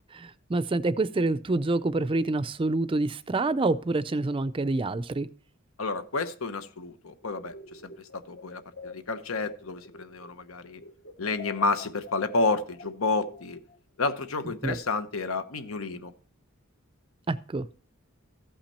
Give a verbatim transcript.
Ma senti, e questo era il tuo gioco preferito in assoluto di strada, oppure ce ne sono anche degli altri? Allora, questo in assoluto. Poi vabbè, c'è sempre stato poi la partita di calcetto, dove si prendevano magari legni e massi per fa le porte, i giubbotti. L'altro gioco Che be interessante era Mignolino. Ecco.